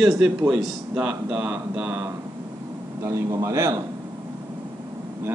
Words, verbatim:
Dias depois da, da, da, da língua amarela,